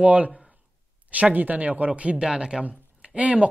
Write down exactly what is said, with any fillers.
segíteni akarok, hidd el nekem. Én